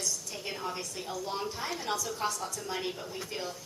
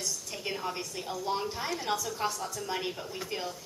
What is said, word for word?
It's taken obviously a long time and also cost lots of money, but we feel